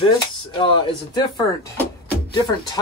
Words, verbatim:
This uh, is a different, different type.